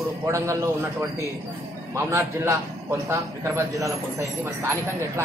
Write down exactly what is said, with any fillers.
కోడంగల్లో ఉన్నటువంటి మామనార్ జిల్లా కొంత, వికారాబాద్ జిల్లాలో కొంత అయింది. మరి స్థానికంగా ఎట్లా